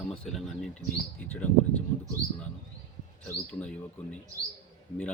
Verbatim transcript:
సమస్యలను అన్నింటినీ తీర్చడం గురించి ముందుకు వస్తున్నాను. చదువుతున్న యువకుని. మీరు